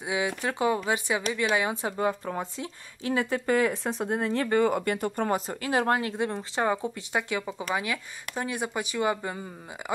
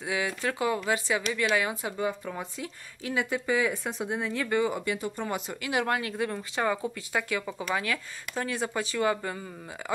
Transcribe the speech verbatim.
tylko wersja wybielająca była w promocji. Inne typy Sensodyny nie były objęte promocją i normalnie gdybym chciała kupić takie opakowanie, to nie zapłaciłabym